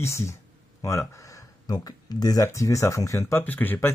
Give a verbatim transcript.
ici. Voilà. Donc désactiver, ça fonctionne pas puisque j'ai pas